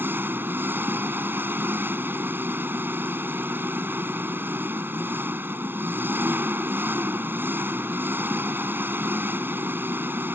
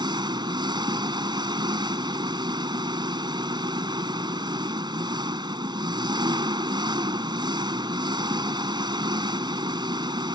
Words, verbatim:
(no speech)